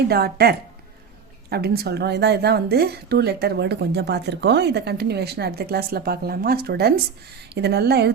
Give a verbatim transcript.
Daughter அப்படின்னு சொல்கிறோம். இதான் இதான் வந்து டூ லெட்டர் வேர்டு கொஞ்சம் பார்த்துருக்கோம். இதை கண்டினியூவேஷன் அடுத்த கிளாஸில் பார்க்கலாமா ஸ்டூடெண்ட்ஸ்? இதை நல்லா